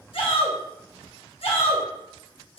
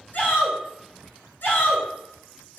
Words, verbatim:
(no speech)